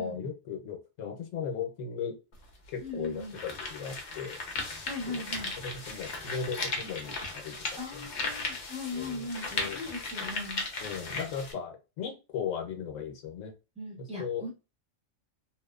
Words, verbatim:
あよくよく私もねウォーキング結構やってた時期があって、それこそもう労働とともに歩いてたんで、だからやっぱ日光を浴びるのがいいですよね。いや